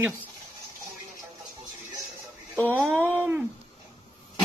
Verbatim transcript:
Tom.